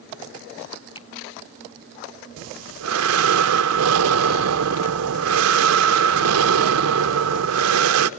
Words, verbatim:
(no speech)